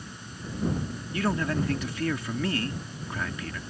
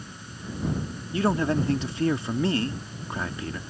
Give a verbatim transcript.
"You don't have anything to fear from me," cried Peter.